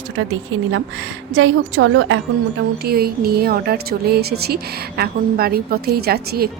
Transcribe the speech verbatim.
সমস্তটা দেখে নিলাম। যাই হোক চলো, এখন মোটামুটি ওই নিয়ে অর্ডার চলে এসেছি, এখন বাড়ির পথেই যাচ্ছি।